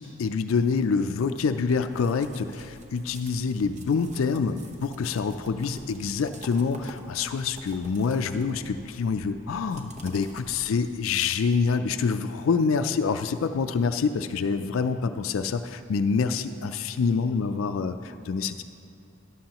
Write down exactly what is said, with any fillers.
et lui donner le vocabulaire correct, utiliser les bons termes pour que ça reproduise exactement bah, soit ce que moi je veux ou ce que le client il veut. Oh, bah écoute, c'est génial. Je te remercie. Alors je ne sais pas comment te remercier parce que j'avais vraiment pas pensé à ça, mais merci infiniment de m'avoir euh, donné cette idée.